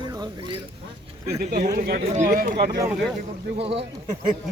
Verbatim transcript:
ਕਿਸੇ ਤਾਂ ਹੁਣ ਕੱਢ ਕੱਢ